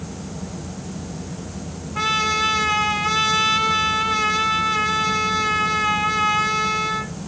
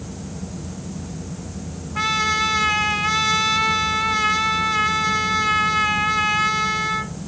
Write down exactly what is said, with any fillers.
(no speech)